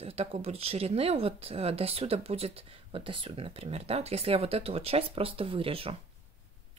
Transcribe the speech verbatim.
такой будет ширины, вот до сюда будет, вот до сюда, например, да, вот если я вот эту вот часть просто вырежу,